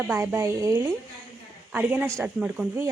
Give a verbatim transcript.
ಬಾಯ್ ಬಾಯ್ ಹೇಳಿ ಅಡುಗೆನ ಸ್ಟಾರ್ಟ್ ಮಾಡ್ಕೊಂಡ್ವಿ.